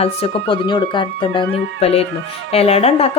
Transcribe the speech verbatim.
മത്സ്യമൊക്കെ പൊതിഞ്ഞു കൊടുക്കാൻ അടുത്തുണ്ടാകുന്ന ഉപ്പലായിരുന്നു. ഇലയുടെ ഉണ്ടാക്കാൻ